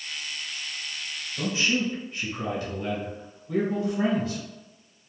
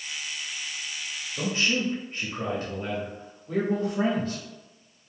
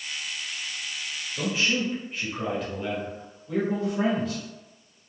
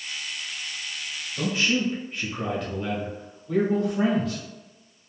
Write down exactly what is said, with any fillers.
"Don't shoot!" she cried to Aladdin. "We are both friends."